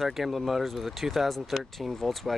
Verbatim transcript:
Art Gambler Motors with a two thousand thirteen Volkswagen